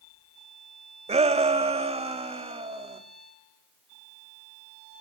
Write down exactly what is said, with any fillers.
(no speech)